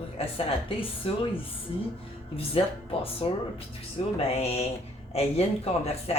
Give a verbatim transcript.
Santé, ça, ici, vous êtes pas sûr, puis tout ça, ben, il y a une conversation